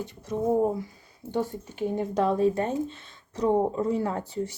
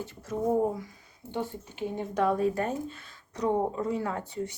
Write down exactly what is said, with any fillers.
Про досить такий невдалий день, про руйнацію всіх.